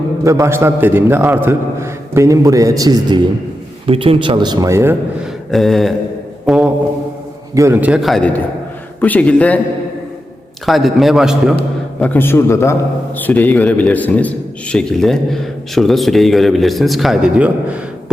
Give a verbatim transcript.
ve başlat dediğimde artık benim buraya çizdiğim bütün çalışmayı e, o görüntüye kaydediyor. Bu şekilde kaydetmeye başlıyor. Bakın şurada da süreyi görebilirsiniz. Şu şekilde şurada süreyi görebilirsiniz. Kaydediyor.